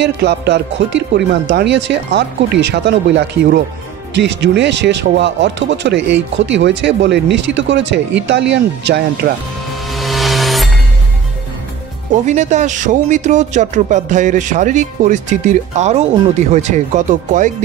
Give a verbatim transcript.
এর ক্লাবটার ক্ষতির পরিমাণ দাঁড়িয়েছে আট কোটি সাতানব্বই লাখ ইউরো। ত্রিশ জুনে শেষ হওয়া অর্থবছরে এই ক্ষতি হয়েছে বলে নিশ্চিত করেছে ইতালিয়ান জায়ান্টরা। অভিনেতা সৌমিত্র চট্টোপাধ্যায়ের শারীরিক পরিস্থিতির আরও উন্নতি হয়েছে। গত কয়েক